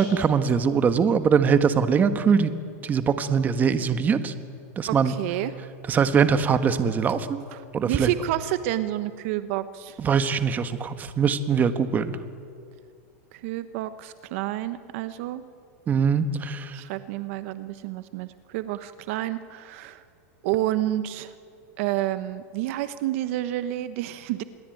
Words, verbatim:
kann man sie ja so oder so, aber dann hält das noch länger kühl. Die, diese Boxen sind ja sehr isoliert, dass man, okay. Das heißt, während der Fahrt lassen wir sie laufen. Oder Wie viel kostet denn so eine Kühlbox? Weiß ich nicht aus dem Kopf, müssten wir googeln. Kühlbox klein, also. Mhm. Ich schreibe nebenbei gerade ein bisschen was mit. Kühlbox klein. Und ähm, wie heißt denn diese Gelee? Die, die